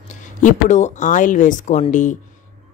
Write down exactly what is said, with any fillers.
ఇప్పుడు ఆయిల్ వేసుకోండి.